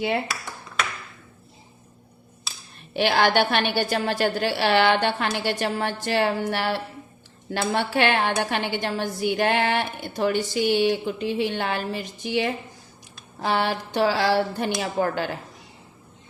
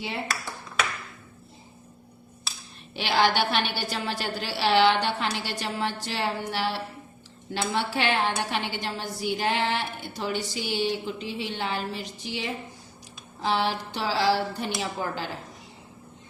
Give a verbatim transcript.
ये आधा खाने का चम्मच अदरक, आधा खाने का चम्मच नमक है, आधा खाने का चम्मच जीरा है, थोड़ी सी कुटी हुई लाल मिर्ची है और धनिया पाउडर है।